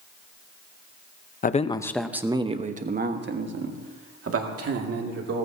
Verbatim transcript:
I bent my steps immediately to the mountains, and about ten entered a gold